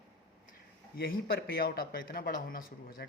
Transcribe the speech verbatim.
यहीं पर पे आउट आपका इतना बड़ा होना शुरू हो जाएगा।